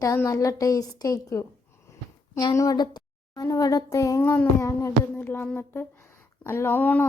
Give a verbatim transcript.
ഇട്ടാൽ നല്ല ടേസ്റ്റ് ആയിരിക്കും. ഞാനിവിടെ ഞാനിവിടെ തേങ്ങ ഒന്നും ഞാൻ ഇടുന്നില്ല. എന്നിട്ട് നല്ലോണം